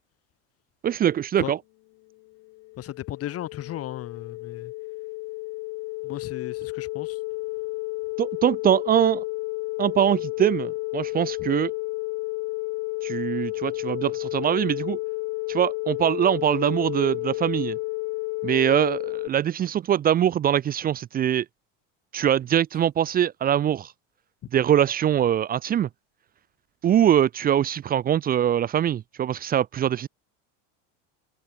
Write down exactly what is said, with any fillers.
Ouais, je suis d'accord. Je suis Enfin, d'accord. enfin, ça dépend des gens, toujours, hein, euh, mais moi, c'est c'est ce que je pense. Tant tant que t'as un, un parent qui t'aime, moi je pense que tu, tu vois, tu vas bien te sortir dans la vie. Mais du coup, tu vois, on parle, là on parle d'amour de, de la famille. Mais euh, la définition, toi, d'amour dans la question, c'était, tu as directement pensé à l'amour des relations euh, intimes ou euh, tu as aussi pris en compte euh, la famille, tu vois, parce que ça a plusieurs définitions.